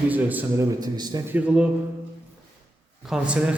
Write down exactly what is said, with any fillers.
Bizə sınırı və tristent yığılıb. Konsener